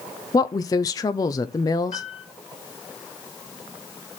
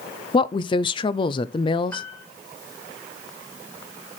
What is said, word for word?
What with those troubles at the mills,